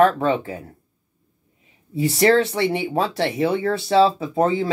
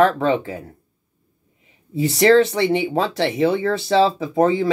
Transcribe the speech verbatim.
Heartbroken. You seriously need want to heal yourself before you